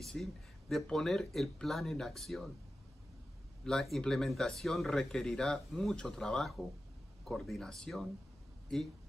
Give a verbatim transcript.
de poner el plan en acción. La implementación requerirá mucho trabajo, coordinación y